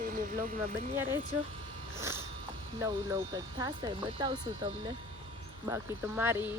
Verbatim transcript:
એની વ્લોગમાં બન્યા રહેજો. નવું નવું કંઈક થશે બતાવશું તમને. બાકી તો મારી